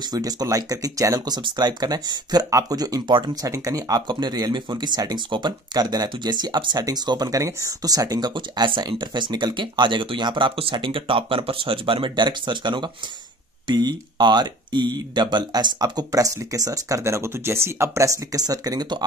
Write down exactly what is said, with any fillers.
इस वीडियो को लाइक करके चैनल को सब्सक्राइब करना है। फिर आपको जो इंपॉर्टेंट सेटिंग करनी है, आपको अपने रियलमी फोन की सेटिंग्स को ओपन कर देना है। तो जैसे ही आप सेटिंग्स को ओपन करेंगे तो सेटिंग का कुछ ऐसा इंटरफेस निकल के आ जाएगा। तो यहां पर आपको सेटिंग के टॉप कॉर्नर पर सर्च बार में डायरेक्ट सर्च करना होगा P R E double S, आपको प्रेस लिख के सर्च कर देना होगा। तो जैसे ही आप प्रेस लिख के सर्च करेंगे तो